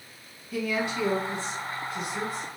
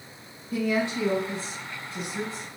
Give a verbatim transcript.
Hinge Antiochus, T-shirts.